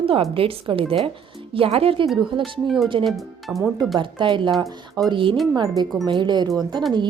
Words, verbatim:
ಒಂದು ಅಪ್ಡೇಟ್ಸ್ಗಳಿದೆ. ಯಾರ್ಯಾರಿಗೆ ಗೃಹಲಕ್ಷ್ಮಿ ಯೋಜನೆ ಅಮೌಂಟು ಬರ್ತಾ ಇಲ್ಲ, ಅವ್ರು ಏನೇನು ಮಾಡಬೇಕು ಮಹಿಳೆಯರು ಅಂತ ನಾನು ಈ